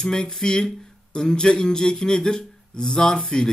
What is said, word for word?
Geçmek fiil. İnce ince eki nedir? Zarf fiili.